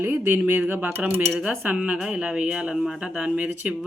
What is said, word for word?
దీని మీదుగా బక్రం మీదుగా సన్నగా ఇలా వేయాలన్నమాట. దాని మీద చివ